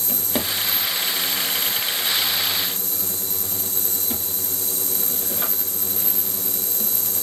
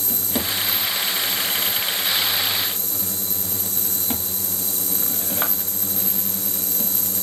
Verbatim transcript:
(no speech)